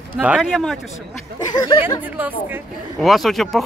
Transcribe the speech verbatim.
Наталья Матюшева. Елена Дзидловская. У вас очень похоже.